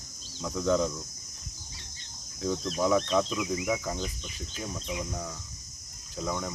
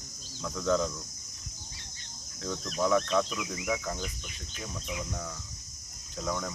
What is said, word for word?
ಮತದಾರರು ಇವತ್ತು ಭಾಳ ಕಾತುರದಿಂದ ಕಾಂಗ್ರೆಸ್ ಪಕ್ಷಕ್ಕೆ ಮತವನ್ನು ಚಲಾವಣೆ